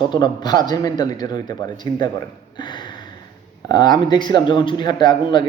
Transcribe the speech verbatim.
কতটা বাজে মেন্টালিটির হইতে পারে চিন্তা করেন। আমি দেখছিলাম যখন চুরিহাটে আগুন লাগে